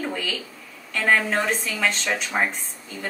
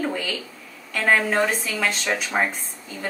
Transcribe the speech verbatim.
weight, and I'm noticing my stretch marks even